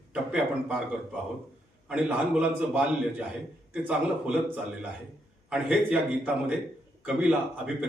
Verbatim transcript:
टप्पे आपण पार करतो आहोत आणि लहान मुलांचं बाल्य जे आहे ते चांगलं फुलत चाललेलं आहे आणि हेच या गीतामध्ये कवीला अभिप्रेत